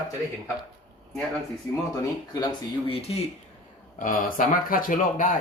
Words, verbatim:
จะได้เห็นครับเนี่ยรังสีสีม่วงตัวนี้คือรังสี ยู วี ที่สามารถฆ่าเชื้อโรคได้